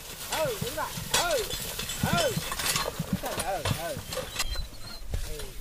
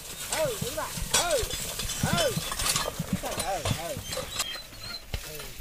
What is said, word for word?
Ừ, đúng rồi. Ừ. Ừ. Ừ. Ừ.